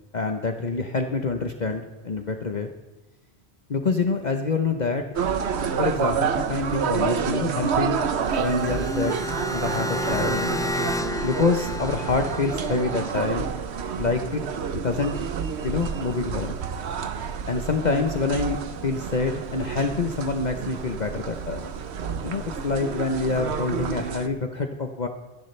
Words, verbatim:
and that really helped me to understand in a better way. Because you know, as we all know that, for example, sometimes you know, life is so happy when we are sad in the heart of child, because our heart feels heavy that time, like it doesn't you know move it well. And sometimes when I feel sad and helping someone makes me feel better that time. You know, it's like when we are holding a heavy bucket of wa-